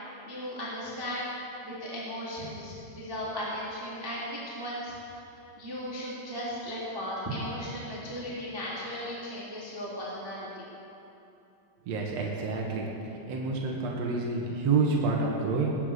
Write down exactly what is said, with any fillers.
you understand with the emotions, deserve attention, and which ones you should just let pass. Emotional maturity naturally changes your personality. Yes, exactly. Emotional control is a huge part of growing.